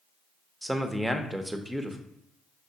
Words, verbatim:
Some of the anecdotes are beautiful.